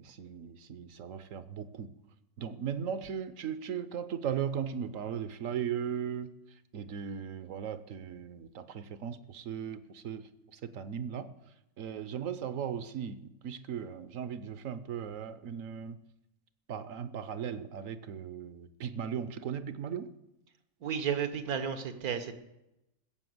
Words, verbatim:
C'est, c'est- ça va faire beaucoup. Donc maintenant, tu, tu, tu- quand tout à l'heure, quand tu me parlais de flyers et de voilà de ta préférence pour ce, pour ce, pour cet anime-là, euh, j'aimerais savoir aussi, puisque euh, j'ai envie de, je fais un peu euh, une, par- un parallèle avec euh, Pygmalion. Tu connais Pygmalion? Oui, j'ai vu Pygmalion, c'était, c'était